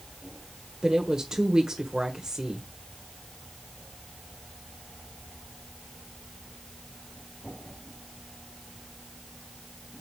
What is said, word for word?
But it was two weeks before I could see.